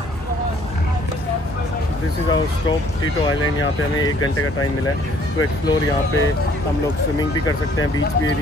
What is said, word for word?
This is our stop टीटो island. यहाँ पे हमें एक घंटे का टाइम मिला है टू एक्सप्लोर। यहाँ पे हम लोग स्विमिंग भी कर सकते हैं, बीच भी